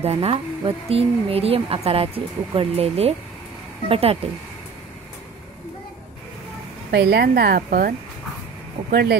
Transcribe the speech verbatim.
दाणा व तीन मीडियम आकाराचे उकडलेले बटाटे। पहिल्यांदा आपण उकडलेले